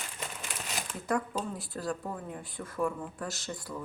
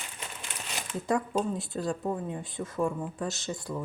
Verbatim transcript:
І так повністю заповнюю всю форму, перший слой.